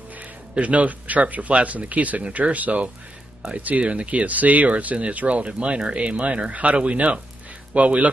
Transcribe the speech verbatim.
There's no sharps or flats in the key signature, so uh, it's either in the key of C or it's in its relative minor, A minor. How do we know? Well, we look